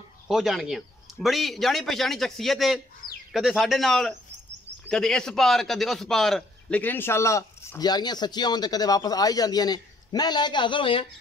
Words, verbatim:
हो जाणगियां। बड़ी जानी पछाणी शख्सियत है, कदे साडे नाल कदे इस पार कदे उस पार, लेकिन इंशाअल्लाह यारियां सच्चियां होण ते कदे वापस आ ही जांदियां ने। मैं लैके हाज़र होया